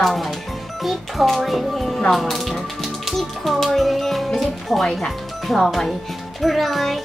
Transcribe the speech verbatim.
ลอยพี่พลอยพลอยนะพี่พลอยไม่ใช่พลอยค่ะพลอยพลอย